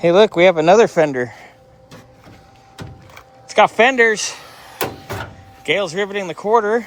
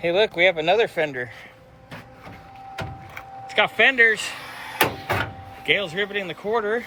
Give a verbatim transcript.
Hey, look, we have another fender. It's got fenders. Gail's riveting the quarter.